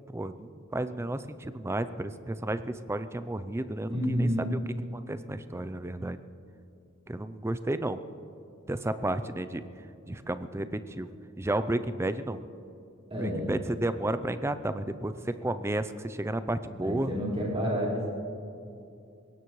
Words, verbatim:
Pô, faz o menor sentido mais. Parece que o personagem principal já tinha morrido, né? Eu não quis nem saber o que, que acontece na história, na verdade. Porque eu não gostei, não, dessa parte, né? De, de ficar muito repetitivo. Já o Breaking Bad, não. É. Breaking Bad você demora pra engatar, mas depois que você começa, que você chega na parte boa. Você não quer parar.